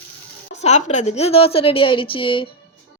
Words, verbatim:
சாப்பிட்றதுக்கு தோசை ரெடி ஆயிடுச்சு.